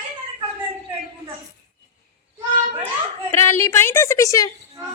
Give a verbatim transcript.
trolley ਪਾਈ ਦੱਸ ਪਿੱਛੇ